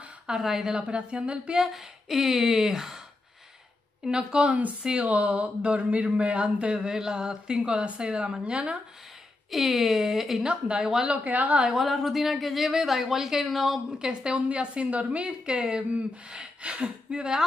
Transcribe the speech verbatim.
a raíz de la operación del pie y no consigo dormirme antes de las cinco o las seis de la mañana. Y, y no, da igual lo que haga, da igual la rutina que lleve, da igual que, no, que esté un día sin dormir, que... dice, ah,